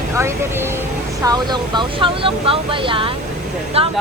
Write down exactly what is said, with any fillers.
Ordering Xiaolongbao. Xiaolongbao ba yan?